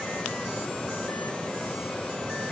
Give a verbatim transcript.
(no speech)